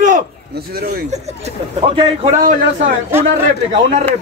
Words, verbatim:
No se droguen. Ok, jurado, ya saben, una réplica, una réplica.